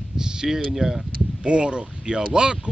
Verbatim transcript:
сеня, порох и аваку.